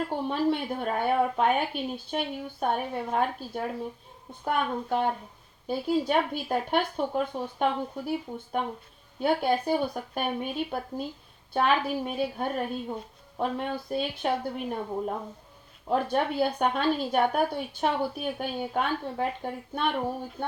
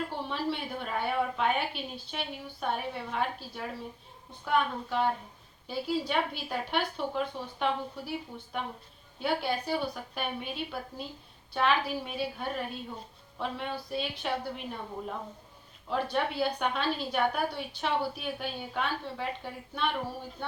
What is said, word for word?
को मन में दोहराया और पाया कि निश्चय ही उस सारे व्यवहार की जड़ में उसका अहंकार है। लेकिन जब भी तटस्थ होकर सोचता हूँ, खुद ही पूछता हूँ, यह कैसे हो सकता है? मेरी पत्नी चार दिन मेरे घर रही हो और मैं उससे एक शब्द भी न बोला हूँ, और जब यह सहा नहीं जाता तो इच्छा होती है कहीं एकांत में बैठकर इतना रोऊं, इतना